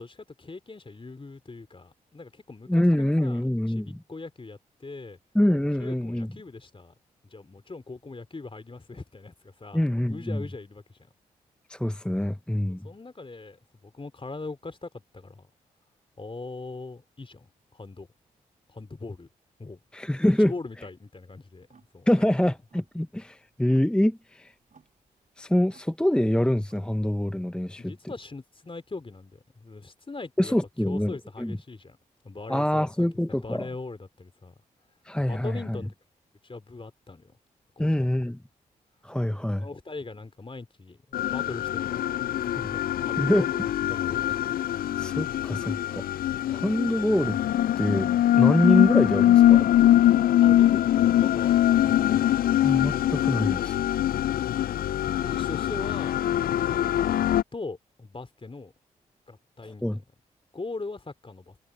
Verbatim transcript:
どっちかというと経験者優遇というか、なんか結構昔からさ、ちびっこ野球やって、中学も野球部でした。じゃあもちろん高校も野球部入りますみたいなやつがさ、うじゃうじゃいるわけじゃん。そうっすね。うん。その中で僕も体を動かしたかったから、あー、いいじゃん。ハンド、ハンドボール。おう、ボールみたいみたいな感じで。そうえー、えそ、外でやるんですね、ハンドボールの練習って。実は室内競技なんだよね。室内って競争率激しいじゃん。バレーああ、そういうことか。バレーオールだったりさ。はいはいはい。バドミントンってうちは部があったのよ。うんうん。はいはい。この二人がなんか毎日バトルしてる。そっかそっか。ハンドボールって何人ぐらいでやるんですか？全くないです。としては、とバスケの合体みたいな。ゴールはサッカーのバ